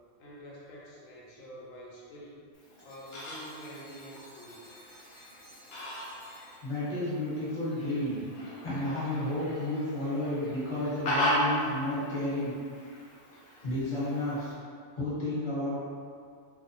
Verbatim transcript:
and respects nature while still uh, looking friendly and cool. That is beautiful dream, and I hope you follow it because the world needs more caring designers who think about